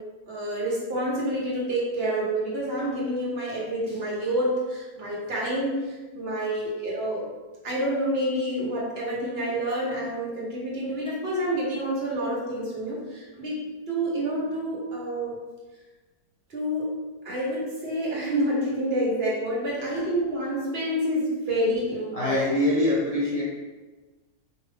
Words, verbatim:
uh, responsibility to take care of me, because I'm giving you my everything, my youth, my time, my, you know, I don't know, maybe whatever thing I learned, I'm contributing to it. Of course, I'm getting also a lot of things from you. Be to, you know, to uh, to I would say I'm not getting the exact word, but I think transparency is very I important. really appreciate